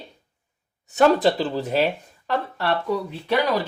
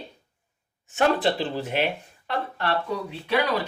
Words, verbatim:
समचतुर्भुज है। अब आपको विकर्ण और